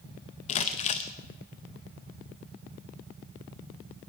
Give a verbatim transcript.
(no speech)